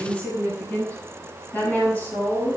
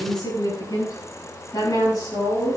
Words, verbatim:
insignificant. That man was so